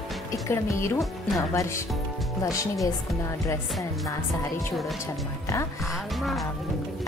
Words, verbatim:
ఇక్కడ మీరు వర్ష వర్షిని వేసుకున్న డ్రెస్ అండ్ నా శారీ చూడొచ్చు అనమాట.